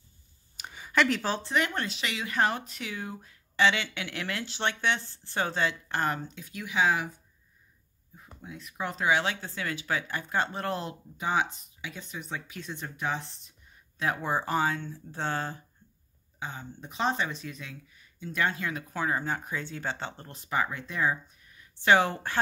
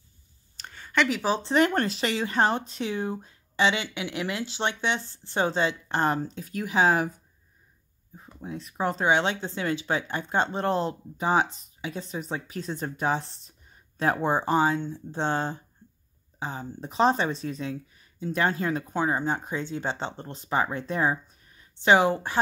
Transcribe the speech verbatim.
Hi people, today I want to show you how to edit an image like this so that um, if you have, when I scroll through, I like this image, but I've got little dots, I guess there's like pieces of dust that were on the, um, the cloth I was using, and down here in the corner, I'm not crazy about that little spot right there. So how